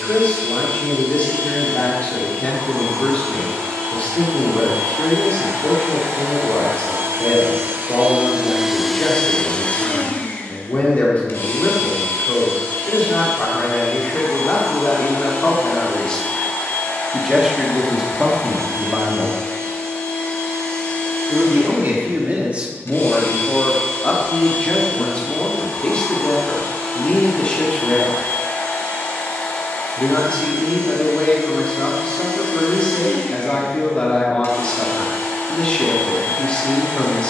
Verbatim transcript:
Chris, launching and disappearing back so the captain in first grade was thinking what a curious and fortunate thing it was that failed for all those nights of justice in the time. And when there was a ripple in code, it is not far that he should not do that even a pump at least. He gestured with his pumpkin to the Bible. It would be only a few minutes more before up he would jump once more and face the decker, leaning the ship's rail. Do not see any other way for myself to suffer for his sake, as I feel that I ought to suffer. The ship, you see from its